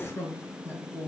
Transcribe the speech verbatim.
from that